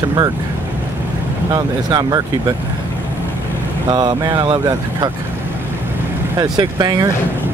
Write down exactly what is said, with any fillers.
To Merc. No, it's not Murphy, but uh, man, I love that truck. Had a six banger.